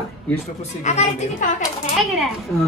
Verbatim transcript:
Isso pra conseguir. Agora tem que colocar as regras? Ah.